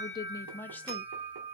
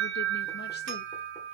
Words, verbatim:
Or did need much sleep.